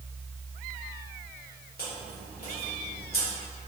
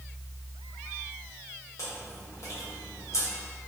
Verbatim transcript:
(no speech)